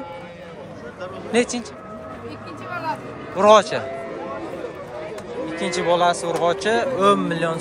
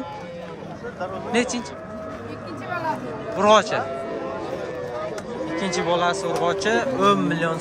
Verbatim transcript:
Nechinchi? Ikkinchi bolasi. Urg'ochi. Ikkinchi bolasi urg'ochi o'n million